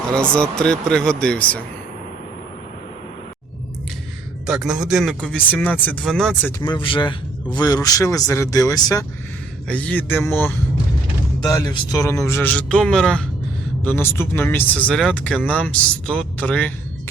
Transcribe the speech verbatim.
Раза три пригодився. Так, на годиннику вісімнадцять дванадцять ми вже вирушили, зарядилися. Їдемо далі в сторону вже Житомира. До наступного місця зарядки нам сто три